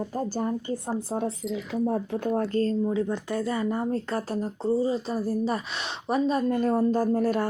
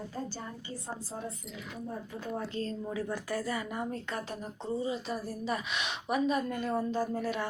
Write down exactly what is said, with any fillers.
ಅಂತ ಜಾನಕಿ ಸಂಸಾರ ಸೀರಿಯಲ್ ತುಂಬ ಅದ್ಭುತವಾಗಿ ಮೂಡಿ ಬರ್ತಾ ಇದೆ. ಅನಾಮಿಕಾ ತನ್ನ ಕ್ರೂರತನದಿಂದ ಒಂದಾದ್ಮೇಲೆ ಒಂದಾದ್ಮೇಲೆ ರಾ